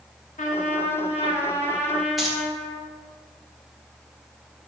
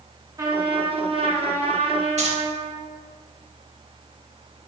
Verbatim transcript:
(no speech)